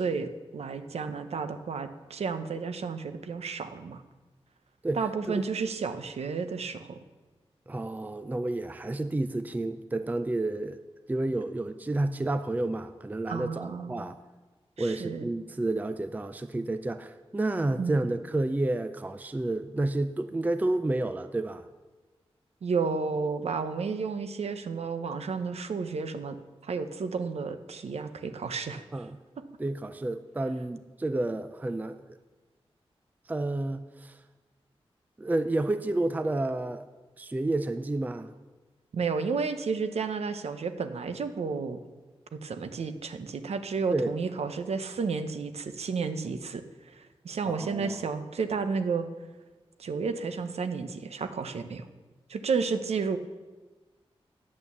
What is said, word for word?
对来加拿大的话，这样在家上学的比较少了嘛，大部分就是小学的时候。哦，那我也还是第一次听，在当地，因为有有其他其他朋友嘛，可能来得早的话，我也是第一次了解到是可以在家。那这样的课业、考试那些都应该都没有了，对吧？有吧？我们用一些什么网上的数学什么，它有自动的题呀、可以考试。嗯，对，考试，但这个很难，呃呃，也会记录他的学业成绩吗？没有，因为其实加拿大小学本来就不不怎么记成绩，它只有统对，一考试在四年级一次，七年级一次。像我现在哦，小最大的那个九月才上三年级，啥考试也没有，就正式计入。